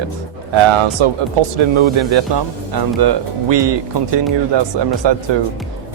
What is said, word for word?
Uh, so a positive mood in Vietnam, and uh, we continued, as Emre said, to